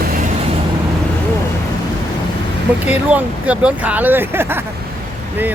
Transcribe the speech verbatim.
เมื่อกี้ล่วงเกือบโดนขาเลย